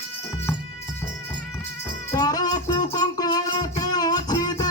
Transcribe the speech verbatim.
পরকু কঙ্কল